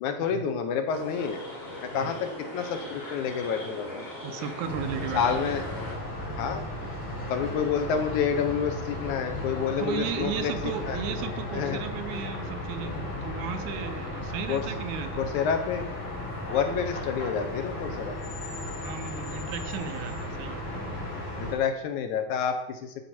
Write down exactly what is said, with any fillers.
मैं थोड़ी दूंगा, मेरे पास नहीं है। मैं कहाँ तक कितना सब्सक्रिप्शन लेके बैठूंगा मैं। तो सबका थोड़े लेके साल में। हाँ, कभी कोई बोलता है मुझे ए डब्ल्यू एस सीखना है, कोई बोले मुझे ये सब तो ये सब तो कोर्सेरा पे भी है सब चीज़ें, तो वहाँ से सही रहता है कि नहीं रहता? कोर्सेरा पे वर्क बेस्ड स्टडी हो जाती है ना कोर्सेरा। हाँ, इंटरेक्शन नहीं रहता, सही इंटरेक्शन नहीं रहता। आप किसी से